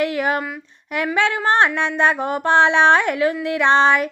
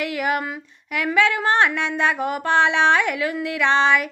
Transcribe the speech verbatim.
எம்பெருமான் நந்த கோபாலா எழுந்திராய்.